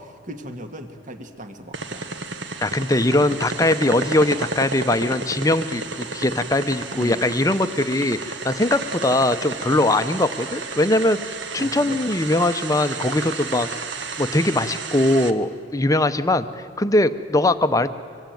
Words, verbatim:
그 저녁은 닭갈비 식당에서 먹자. 야, 근데 이런 닭갈비 어디 어디 닭갈비 막 이런 지명도 있고 뒤에 닭갈비 있고 약간 이런 것들이 난 생각보다 좀 별로 아닌 것 같거든? 왜냐면 춘천이 유명하지만 거기서도 막 뭐 되게 맛있고 유명하지만 근데 너가 아까 말